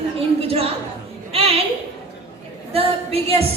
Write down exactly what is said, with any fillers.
in Gujarat, and the biggest